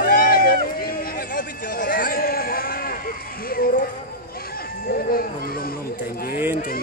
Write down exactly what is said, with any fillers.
Belum belum belum, tengin tengin.